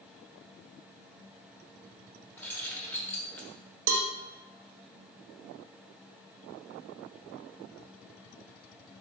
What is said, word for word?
(no speech)